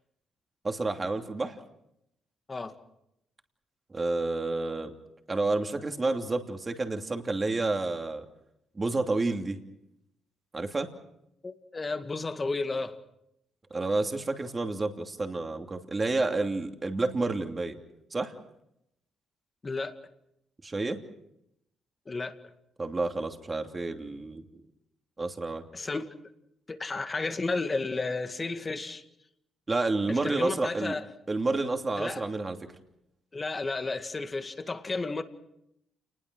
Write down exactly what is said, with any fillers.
اسرع حيوان في البحر. اه آه، انا انا مش فاكر اسمها بالظبط، بس هي كان السمكه اللي هي بوزها طويل دي، عارفها. آه، بوزها طويل اه. انا بس مش فاكر اسمها بالظبط، بس استنى ممكن أف- اللي هي ال... البلاك مارلin باين، صح؟ لا مش هي. لا. طب لا خلاص مش عارف ايه ال... اسرع واحد. السم... ح- حاجه اسمها السيل فيش. لا المارلين الترجمه اسرع ال- بتاعتها. المارلين اسرع اسرع لا منها على فكره. لا لا لا السيل فيش. طب كام المره؟